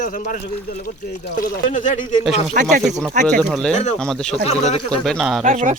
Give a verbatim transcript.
প্রয়োজন হলে আমাদের সাথে যোগাযোগ করবেন। আর